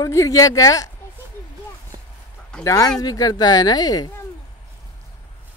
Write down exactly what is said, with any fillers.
और गिर गया क्या? डांस भी करता है ना ये।